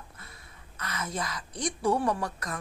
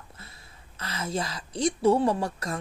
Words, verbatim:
ayah itu memegang